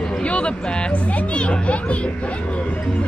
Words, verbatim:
You're the best.